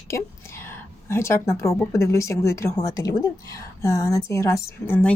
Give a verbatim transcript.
Хоча б на пробу, подивлюся, як будуть реагувати люди. На цей раз